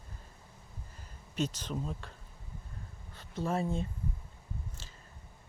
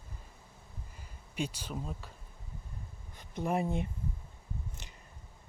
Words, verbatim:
підсумок в плані